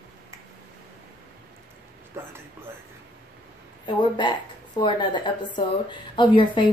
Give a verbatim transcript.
Dante Black. And we're back for another episode of your favorite